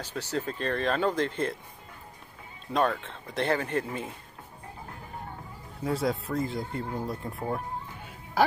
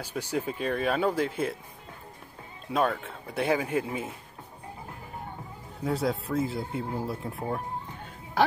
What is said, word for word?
a specific area. I know they've hit Narc, but they haven't hit me. And there's that freezer people been looking for.